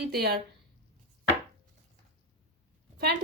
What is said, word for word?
they are